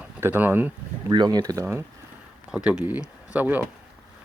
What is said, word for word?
대단한 물량의 대단한 가격이 싸고요.